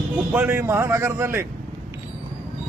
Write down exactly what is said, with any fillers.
Hubballi ಮಹಾನಗರದಲ್ಲಿ